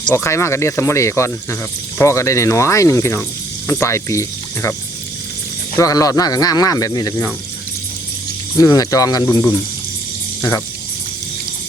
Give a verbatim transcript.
ออกไข่มากกับเดียสมอเลก่อนนะครับพ่อก็ได้น้อยหนึ่งพี่น้องมันปลายปีนะครับตัวกันหลอดมากกับง่ามง่ามแบบนี้แหละพี่น้องเนื้อจองกันบุ่มๆนะครับ